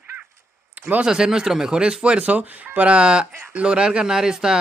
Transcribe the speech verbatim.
Vamos a hacer nuestro mejor esfuerzo para lograr ganar esta